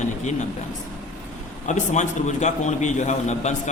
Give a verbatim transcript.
यानी कि नब्बे अंश। अब इस समांतर त्रिभुज का कोण भी जो है वो नब्बे अंश का